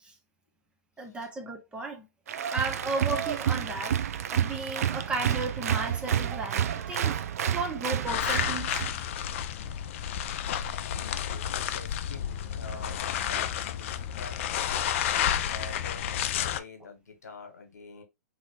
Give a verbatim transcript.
Uh, That's a good point. I'm uh, working on that, uh, being a kinder to myself when things don't go perfectly. Yes, exactly. Uh, I used to cry and then play the guitar again.